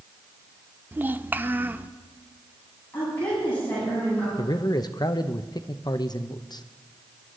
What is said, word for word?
The river is crowded with picnic parties and boats.